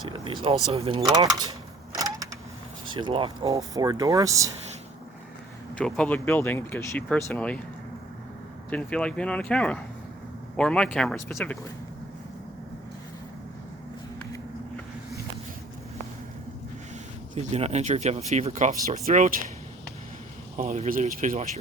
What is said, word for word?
See that these also have been locked. She had locked all four doors to a public building because she personally didn't feel like being on a camera, or my camera specifically. Please do not enter if you have a fever, cough, sore throat. All other visitors, please wash your